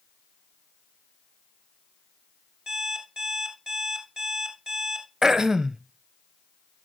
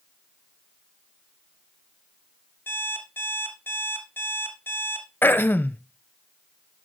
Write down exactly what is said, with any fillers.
(no speech)